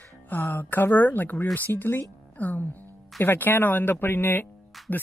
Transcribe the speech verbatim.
uh, cover, like rear seat delete. Um, if I can, I'll end up putting it